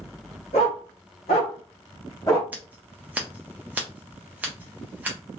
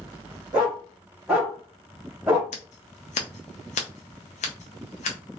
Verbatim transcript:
(no speech)